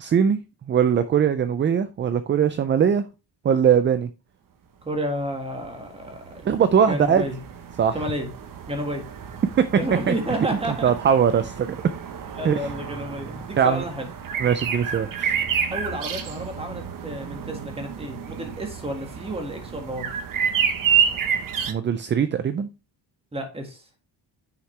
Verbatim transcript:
صيني ولا كوريا جنوبية ولا كوريا شمالية ولا ياباني؟ كوريا اخبط واحدة عادي. جنوبية. صح. شمالية. جنوبية. جنوبية. انت هتحور يا اسطى كده. يلا يلا جنوبية. دي يا عم. سؤال حلو. ماشي اديني سؤال. أول عربية كهرباء اتعملت من تسلا كانت إيه؟ موديل اس ولا سي ولا اكس ولا واي؟ موديل ثلاثة تقريبا. لا اس.